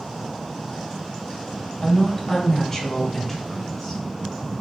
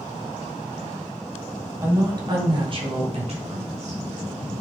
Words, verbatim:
a not unnatural enterprise.